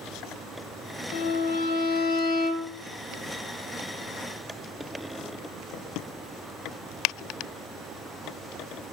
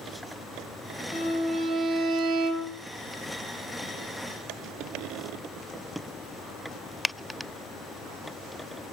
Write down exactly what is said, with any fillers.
(no speech)